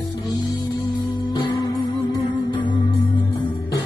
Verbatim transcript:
(no speech)